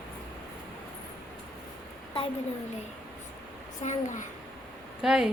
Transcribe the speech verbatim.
काय बनवले सांगा. काय